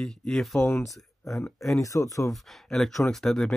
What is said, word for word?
earphones and any sorts of electronics that they